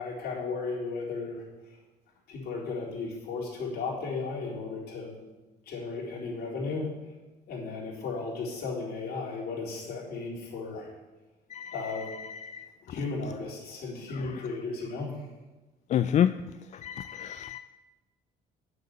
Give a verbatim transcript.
I kind of worry whether people are going to be forced to adopt A I in order to generate any revenue. And then if we're all just selling A I, what does that mean for uh, human artists and human creators, you know? Mm-hmm.